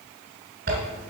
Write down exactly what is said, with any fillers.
(no speech)